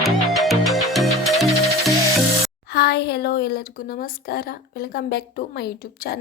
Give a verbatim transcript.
Hi hello ಎಲ್ಲರಿಗೂ ನಮಸ್ಕಾರ. Welcome back to my YouTube channel.